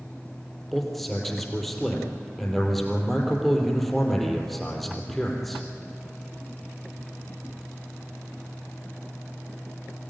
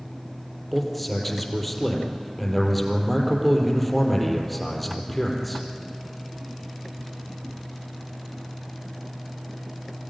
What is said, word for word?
Both sexes were slick, and there was a remarkable uniformity of size and appearance.